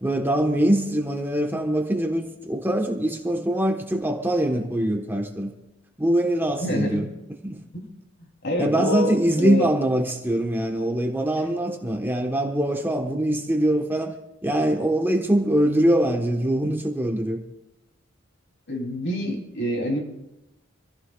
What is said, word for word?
Böyle daha mainstream animelere falan bakınca böyle o kadar çok iç konuşma var ki çok aptal yerine koyuyor karşı taraf. Bu beni rahatsız ediyor. Ya Evet ben zaten o izleyip e, anlamak istiyorum yani olayı. Bana anlatma. Yani ben bu şu an bunu hissediyorum falan. Yani o olayı çok öldürüyor bence. Ruhunu çok öldürüyor. bir e,